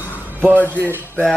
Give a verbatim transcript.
budget, bad.